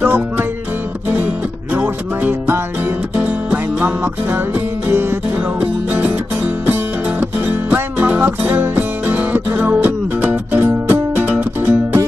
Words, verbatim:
Toch mijn liedje, los mij alleen. Mijn mama zal niet trouwen. Mijn mama zal niet trouwen.